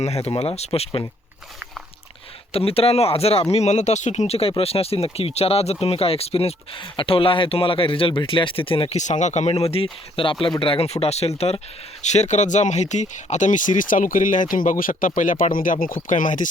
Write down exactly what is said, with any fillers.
आहे तुम्हाला स्पष्टपणे. तर मित्रांनो, जर मी म्हणत असतो तुमचे काही प्रश्न असतील नक्की विचारा. जर तुम्ही काय एक्सपिरियन्स आठवला आहे, तुम्हाला काही रिझल्ट भेटले असते ते नक्की सांगा कमेंटमध्ये. जर आपला बी ड्रॅगन फ्रूट असेल तर शेअर करत जा माहिती. आता मी सिरीज चालू केलेली आहे, तुम्ही बघू शकता. पहिल्या पार्टमध्ये आपण खूप काही माहिती